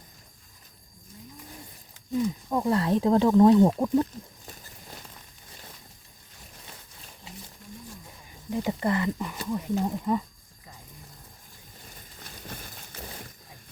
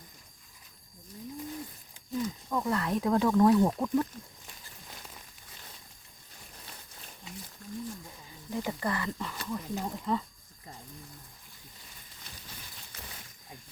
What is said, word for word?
ออกหลายแต่ว่าดอกน้อยหัวกุดมัดได้ตะการอ๋อพี่น้องฮะ